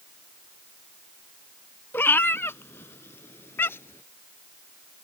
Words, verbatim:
(no speech)